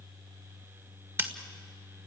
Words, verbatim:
(no speech)